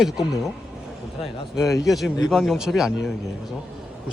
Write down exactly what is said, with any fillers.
두껍네요. 네, 이게 지금 일반 경첩이 아니에요, 이게. 그래서